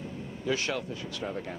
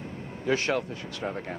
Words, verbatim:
Your shellfish extravaganza.